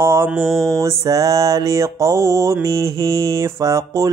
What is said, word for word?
موسى لقومه فقل